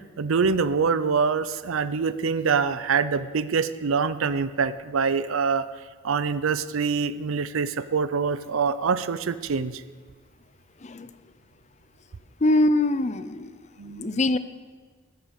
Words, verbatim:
During the world wars, uh, do you think the had the biggest long-term impact by uh, on industry, military support roles, or, or social change? Hmm. We